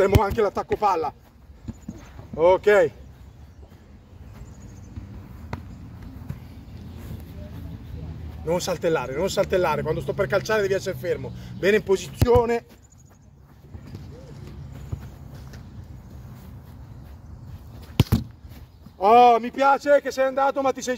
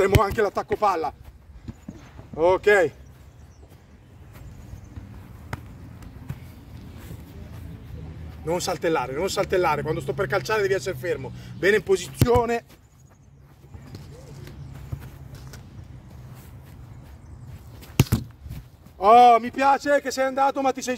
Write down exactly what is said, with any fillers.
Temo anche l'attacco palla. Ok. Non saltellare, non saltellare. Quando sto per calciare devi essere fermo. Bene in posizione. Oh, mi piace che sei andato, ma ti sei